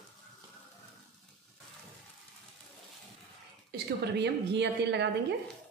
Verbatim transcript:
इसके ऊपर भी हम घी या तेल लगा देंगे।